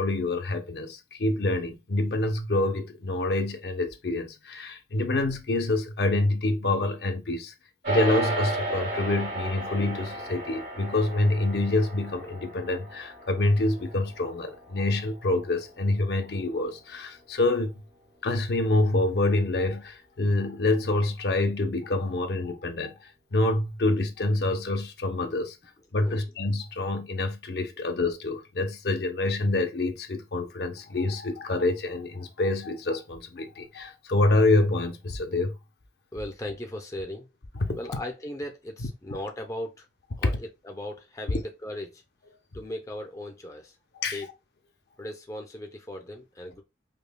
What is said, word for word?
your happiness. Keep learning. Independence grows with knowledge and experience. Independence gives us identity, power, and peace. It allows us to contribute meaningfully to society because when individuals become independent, communities become stronger, nation progress, and humanity evolves. So, as we move forward in life, l- let's all strive to become more independent, not to distance ourselves from others, but to stand strong enough to lift others too. That's the generation that leads with confidence, lives with courage, and inspires with responsibility. So, what are your points, mister Dev? Well, thank you for sharing. Well, I think that it's not about, or it's about having the courage to make our own choice, take responsibility for them, and